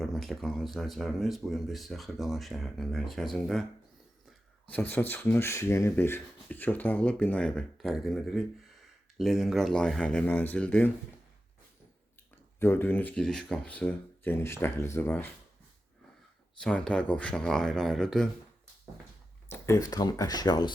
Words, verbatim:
Hörmətli kanal izləyicilərimiz, bugün biz sizə Xırdalan şəhərinin mərkəzində satışa çıxmış yeni bir iki otaqlı bina evi təqdim edirik. Leningrad layihəli mənzildir. Gördüyünüz giriş qapısı, geniş dəhlizi var. Sanitar qovşağı ayrı-ayrıdır. Ev tam əşyalı